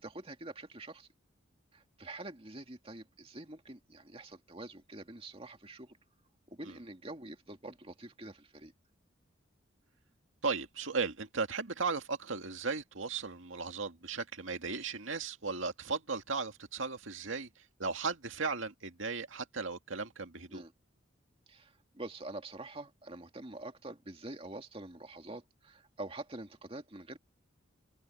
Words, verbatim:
تاخدها كده بشكل شخصي. في الحالة اللي زي دي طيب إزاي ممكن يعني يحصل توازن كده بين الصراحة في الشغل وبين إمم. إن الجو يفضل برضه لطيف كده في الفريق؟ طيب سؤال، أنت تحب تعرف أكتر إزاي توصّل الملاحظات بشكل ما يضايقش الناس، والّا تفضّل تعرف تتصرّف إزاي لو حد فعلًا اتضايق حتى لو الكلام كان بهدوء؟ إمم. بُص، أنا بصراحة أنا مهتم أكتر بإزاي أوصّل الملاحظات أو حتى الانتقادات من غير